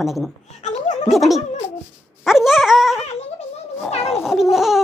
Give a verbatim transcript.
വന്നേക്കുന്നു. പിന്നെ പിന്നെ